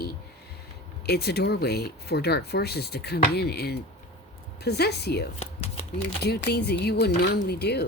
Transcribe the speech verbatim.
it's a doorway for dark forces to come in and possess you. You do things that you wouldn't normally do.